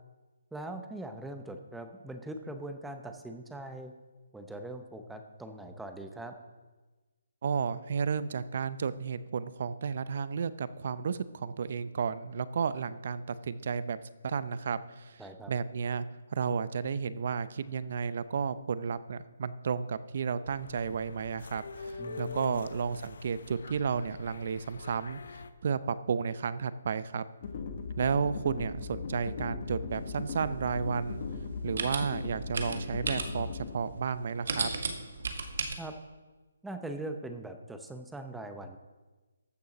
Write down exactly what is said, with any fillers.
แล้วถ้าอยากเริ่มจดระบันทึกกระบวนการตัดสินใจควรจะเริ่มโฟกัสตรงไหนก่อนดีครับก็ให้เริ่มจากการจดเหตุผลของแต่ละทางเลือกกับความรู้สึกของตัวเองก่อนแล้วก็หลังการตัดสินใจแบบสั้นๆนะครับได้ครับแบบเนี้ยเราอาจจะได้เห็นว่าคิดยังไงแล้วก็ผลลัพธ์เนี่ยมันตรงกับที่เราตั้งใจไว้ไหมอะครับอืแล้วก็มลองสังเกตจุดที่เราเนี่ยลังเลซ้ำๆเพื่อปรับปรุงในครั้งถัดไปครับแล้วคุณเนี่ยสนใจการจดแบบสั้นๆรายวันหรือว่าอยากจะลองใช้แบบฟอร์มเฉพาะบ้างไหมล่ะครับ ครับน่าจะเลือกเป็นแบบจดสั้นๆรายวัน